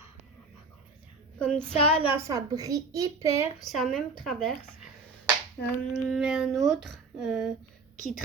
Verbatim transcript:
Comme ça, là, ça brille hyper. Ça même traverse. Euh, mais un autre euh, qui